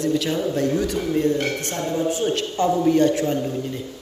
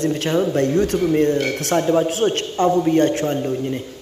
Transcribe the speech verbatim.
ዝም ብቻ በዩቲዩብ ተሳደባችሁ ሰዎች አፉ ብያችኋለሁ እኔ